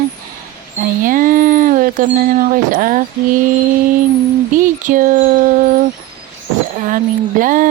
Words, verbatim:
Ayan, welcome na naman kayo sa aking video, sa aming vlog.